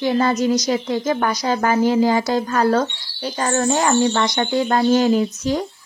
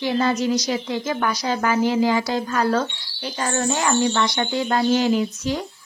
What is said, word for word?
কেনা জিনিসের থেকে বাসায় বানিয়ে নেওয়াটাই ভালো। এই কারণে আমি বাসাতেই বানিয়ে নিচ্ছি।